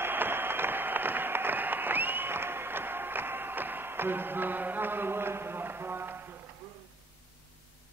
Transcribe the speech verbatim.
There's uh, no other words.